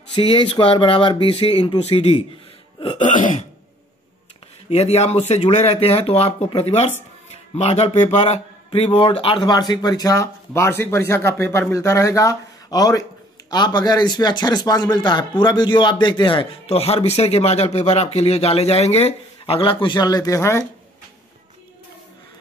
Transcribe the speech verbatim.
सी ए square बराबर B C into C D. यदि आप मुझसे जुड़े रहते हैं तो आपको प्रतिवर्ष मॉडल पेपर, प्री बोर्ड, अर्धवार्षिक परीक्षा, वार्षिक परीक्षा का पेपर मिलता रहेगा। और आप अगर इसमें अच्छा रिस्पांस मिलता है, पूरा वीडियो आप देखते हैं, तो हर विषय के मॉडल पेपर आपके लिए डाले जाएंगे। अगला क्वेश्चन लेते हैं।